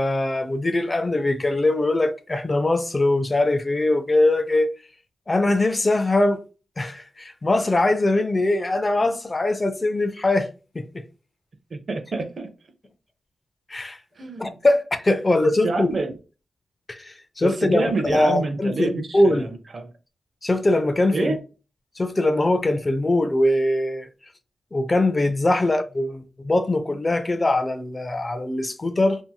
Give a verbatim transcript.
مدير الامن بيكلمه يقول لك احنا مصر ومش عارف ايه وكده، يقول لك ايه، انا نفسي افهم مصر عايزه مني ايه، انا مصر عايزه تسيبني في حالي. ولا يا شفت عم شفت بس جامد يا عم، لما انت كان في ليه مش المول متحمس؟ شفت لما كان في ايه؟ شفت لما هو كان في المول و... وكان بيتزحلق ببطنه كلها كده على ال... على السكوتر.